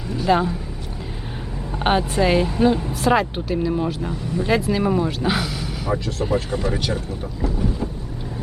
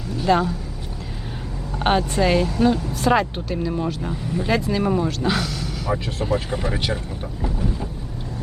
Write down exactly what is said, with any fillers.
Да. А цей, ну, срать тут їм не можна, гулять з ними можна. А чи собачка перечеркнута?